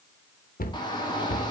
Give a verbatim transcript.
(no speech)